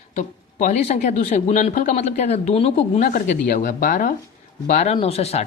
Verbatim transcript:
तो पहली संख्या दूसरे गुणनफल का मतलब क्या है, दोनों को गुना करके दिया हुआ है, बारह बारह नौ से साठ